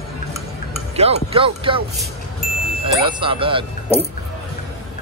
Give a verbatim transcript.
Go, go, go. Hey, that's not bad.